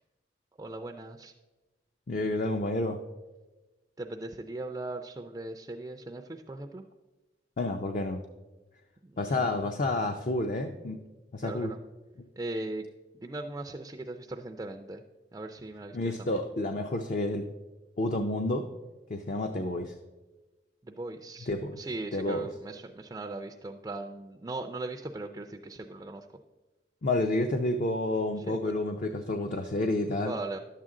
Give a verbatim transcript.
Hola, buenas. ¿Y qué tal, compañero? ¿Te apetecería hablar sobre series en Netflix, por ejemplo? Venga, ¿por qué no? Vas a, Vale, vas a full, ¿eh? Vas a claro, full. claro. Eh, dime alguna serie sí que te has visto recientemente. A ver si me la he He visto yo visto también. la mejor serie del puto mundo que se llama The Voice. The Boys. The Voice, Sí, The sí que Voice. me, su- me suena haberla visto. En plan, no, no la he visto, pero quiero decir que sé que la conozco. Vale, si quieres te explico un Sí, poco y luego me explicas tú alguna otra serie y tal. vale.